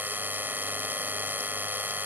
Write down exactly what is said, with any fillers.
(no speech)